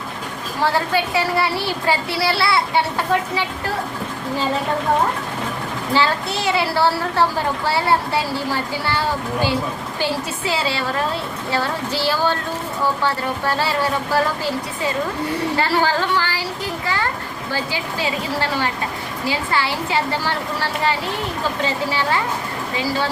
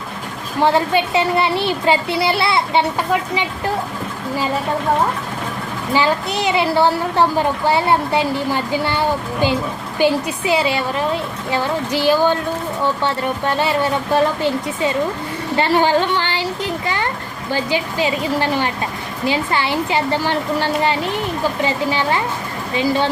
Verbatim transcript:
మొదలు పెట్టాను కానీ ప్రతి నెల గంట కొట్టినట్టు నెల కదా బావా నెలకి రెండు వందల తొంభై రూపాయలు ఎంత అండి. మధ్యన పెంచేసారు ఎవరో ఎవరో జియో వాళ్ళు ఓ పది రూపాయలు ఇరవై రూపాయలు పెంచేసారు. దానివల్ల మా ఆయనకి ఇంకా బడ్జెట్ పెరిగిందనమాట. నేను సాయం చేద్దాం అనుకున్నాను కానీ ఇంకా ప్రతి నెల రెండు వందల